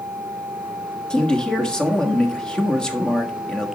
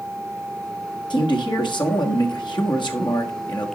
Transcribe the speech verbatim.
Came to hear someone make a humorous remark in a